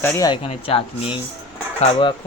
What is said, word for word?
তরকারি আর এখানে চাটনি খাবো।